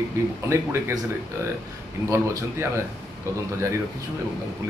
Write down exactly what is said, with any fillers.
अनेक गुड़े case involve अच्छा आम तदंत जारी रखीचु।